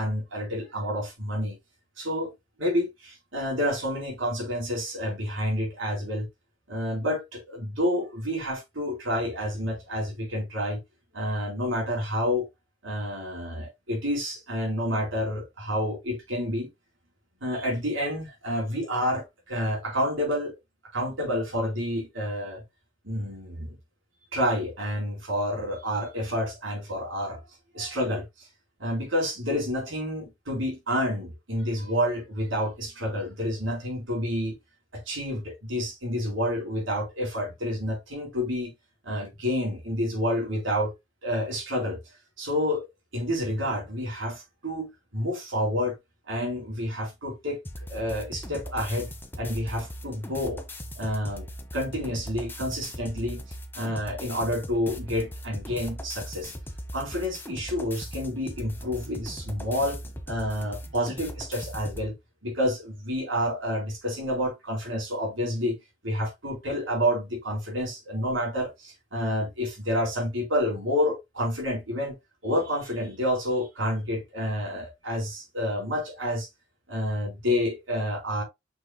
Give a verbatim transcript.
earn a little amount of money. So maybe uh, there are so many consequences uh, behind it as well. Uh, but though we have to try as much as we can try, uh, no matter how uh, it is and no matter how it can be, uh, at the end uh, we are uh, accountable accountable for the uh, mm, try and for our efforts and for our struggle. Uh, because there is nothing to be earned in this world without struggle. There is nothing to be achieved this in this world without effort. There is nothing to be uh, gained in this world without uh, struggle. So in this regard we have to move forward, and we have to take uh, a step ahead, and we have to go uh, continuously, consistently, uh, in order to get and gain success. Confidence issues can be improved with small uh, positive steps as well, because we are uh, discussing about confidence, so obviously we have to tell about the confidence. Uh, no matter uh, if there are some people more confident, even overconfident, they also can't get uh, as uh, much as uh, they uh, are